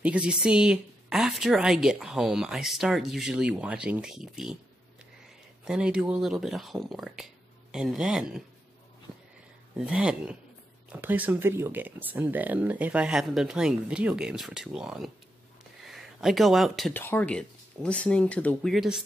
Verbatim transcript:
Because you see, after I get home, I start usually watching T V. Then I do a little bit of homework. And then, then, I play some video games. And then, if I haven't been playing video games for too long, I go out to Target, listening to the weirdest